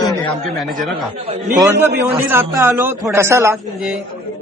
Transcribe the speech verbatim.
आमचे मॅनेजर का कोण भिवंडीत आता आलो थोड्या कशाला म्हणजे